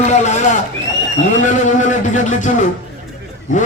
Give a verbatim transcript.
ఆయన మూడు నెలలు మూడు నెలలు టికెట్లు ఇచ్చిండు.